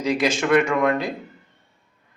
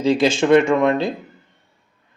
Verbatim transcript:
ఇది guest bedroom అండి.